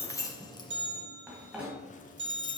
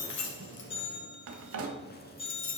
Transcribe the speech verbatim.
(no speech)